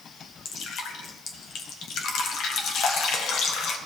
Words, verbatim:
(no speech)